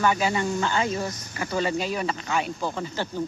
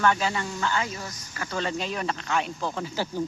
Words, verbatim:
Umaga ng maayos, katulad ngayon, nakakain po ako ng tatlong